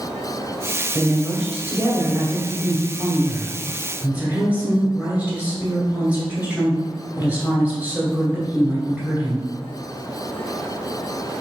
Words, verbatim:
Then they rushed together at the thunder. And Sir Hennison raised his spear upon Sir Tristram, but his harness was so good that he might not hurt him.